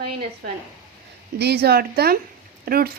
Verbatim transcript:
minus one. These are the roots.